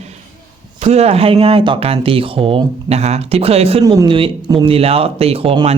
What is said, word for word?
เพื่อให้ง่ายต่อการตีโค้งนะคะทิปเคยขึ้นมุมนี้มุมนี้แล้วตีโค้งมา